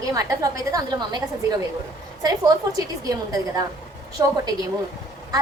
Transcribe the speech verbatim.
Game అట్ట flop అవుతుంది, అందులో మా అమ్మాయికి అసలు జీరో వేయకూడదు. సరే ఫోర్ ఫోర్ చీటీస్ గేమ్ ఉంటుంది కదా, షో కొట్టే గేము,